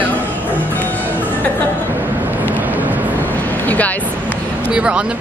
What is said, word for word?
You guys, we were on the